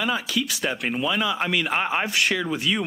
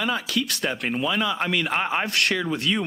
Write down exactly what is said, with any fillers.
not keep stepping? Why not? I mean, I, I've shared with you